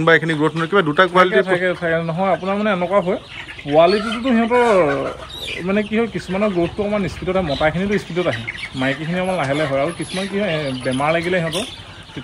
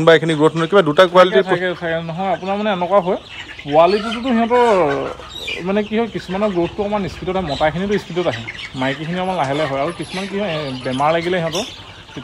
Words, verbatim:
বা এখিনি গ্ৰোথ নহয় কিবা দুটা কোৱালিটি থাকে থাকে নহয় আপোনাৰ মানে এনেকুৱা হয় কোৱালিটিটো সিহঁতৰ মানে কি হয় কিছুমানৰ গ্ৰোথটো অকণমান স্পীডত আহে মতাখিনিতো স্পীডত আহে মাইকীখিনি অকণমান লাহে লাহে হয় আৰু কিছুমান কি হয় বেমাৰ লাগিলে সিহঁতৰ